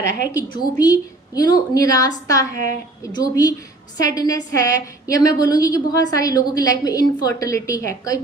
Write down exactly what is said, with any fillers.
रहा है कि जो भी यू नो निराशता है, जो भी सैडनेस है, या मैं बोलूँगी कि बहुत सारे लोगों की लाइफ में इनफर्टिलिटी है, कई